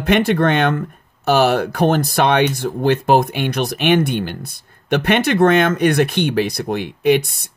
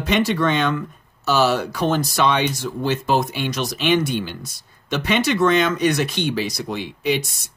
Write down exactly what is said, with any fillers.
pentagram uh, coincides with both angels and demons. The pentagram is a key, basically. It's